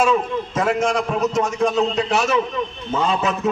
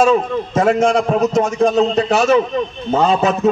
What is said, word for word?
తెలంగాణ ప్రభుత్వం అధికారంలో ఉంటే కాదు మా బతుకు